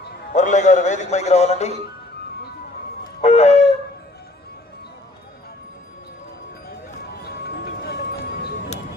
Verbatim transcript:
మురళి గారు వేదిక పైకి రావాలండి.